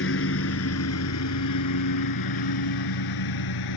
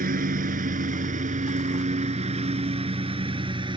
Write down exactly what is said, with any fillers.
(no speech)